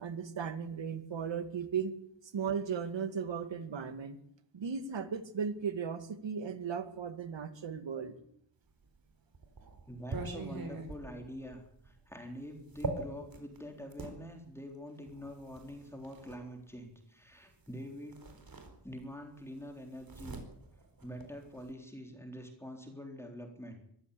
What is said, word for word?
understanding rainfall, or keeping small journals about environment. These habits build curiosity and love for the natural world. That's a Brushing hair. wonderful idea. And if they grow up with that awareness, they won't ignore warnings about climate change. They will demand cleaner energy, better policies, and responsible development.